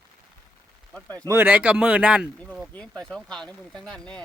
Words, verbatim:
มือใดก็มือนั่นนี่บ่กินไปสองข้างในมือทั้งนั้นแน่